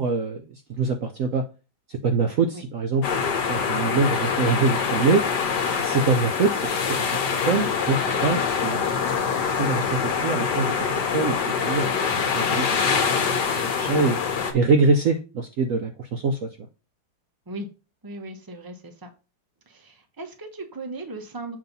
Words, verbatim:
Heu, ce qui nous appartient pas. C'est pas de ma faute si, Oui. par exemple, heu, c'est pas de ma faute et régresser dans ce qui est de la confiance en soi, tu vois? Oui, oui, oui, c'est vrai, c'est ça. Est-ce que tu connais le syndrome